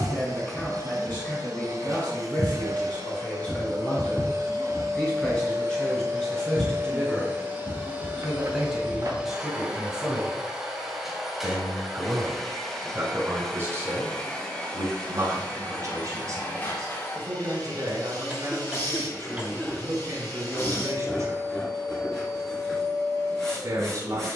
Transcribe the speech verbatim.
Then the Count had discovered the ghastly refuges of his over London. These places were chosen as the first of delivery, so that later he might distribute them fully. Then go on. That the right was said, with my congratulations and thanks. Before we go today, I will now introduce you to look into the observation. Various light